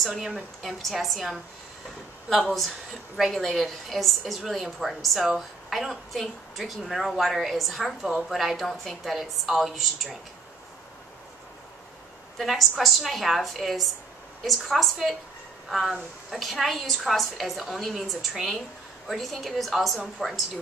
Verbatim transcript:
Sodium and potassium levels regulated is, is really important. So I don't think drinking mineral water is harmful, but I don't think that it's all you should drink. The next question I have is, is CrossFit, um, or can I use CrossFit as the only means of training, or do you think it is also important to do